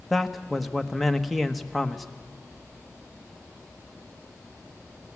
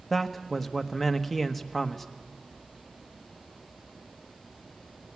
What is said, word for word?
That was what the Manichaeans promised.